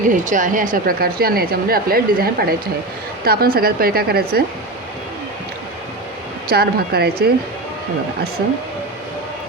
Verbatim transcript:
घ्यायची आहे अशा प्रकारची आणि याच्यामध्ये आपल्याला डिझाईन पाडायची आहे. तर आपण सगळ्यात पहिले काय करायचं आहे, चार भाग करायचे बघा असं.